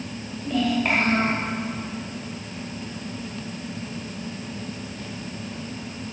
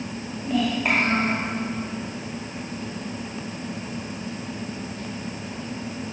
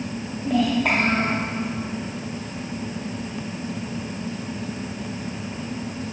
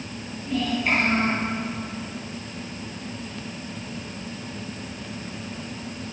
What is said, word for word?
beta